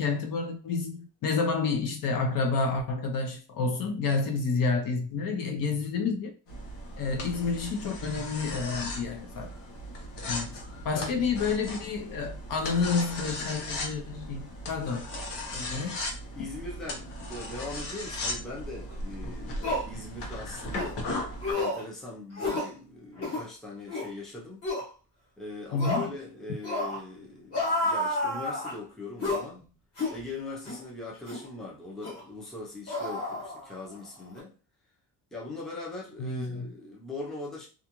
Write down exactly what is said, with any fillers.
Yani bu arada biz ne zaman bir işte akraba, arkadaş olsun gelse bizi ziyarete İzmir'e ge- gezdirdiğimiz yer e, İzmir için çok önemli e, bir yer zaten. Evet. Başka bir böyle bir e, anınız, e, çarpıcı şey, pardon. Evet. İzmir'den de devam ediyoruz. Hani ben de e, İzmir'de aslında enteresan bir, e, birkaç tane şey yaşadım. E, ama böyle e, ya işte üniversitede okuyorum o zaman. Ege Üniversitesi'nde bir arkadaşım vardı. O da uluslararası ilişkiler okuyor işte Kazım isminde. Ya bununla beraber e, Bornova'da